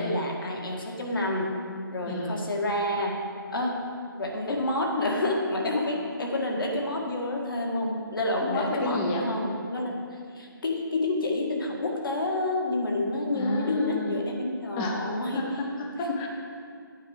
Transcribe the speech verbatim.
là ai eo sáu chấm năm, rồi ừ. Coursera, à, rồi em mod nữa, mà em không biết em có nên để cái mod vô đó thêm không? Đây là ông mod cái mod gì vậy không? Đó là cái cái chứng chỉ tin học quốc tế nhưng mà nó như cái đứa này rồi em nói